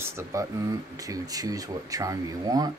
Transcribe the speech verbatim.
the button to choose what charm you want.